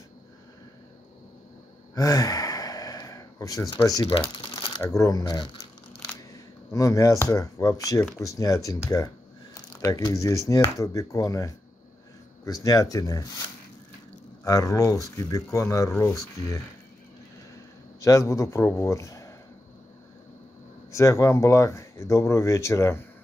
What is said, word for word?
В общем, спасибо огромное. Ну, мясо вообще вкуснятинка. Так их здесь нету, беконы. Вкуснятины. Орловский, бекон орловские. Сейчас буду пробовать. Всех вам благ и доброго вечера.